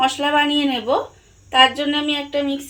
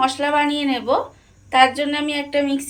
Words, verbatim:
মশলা বানিয়ে নেব। তার জন্য আমি একটা মিক্সি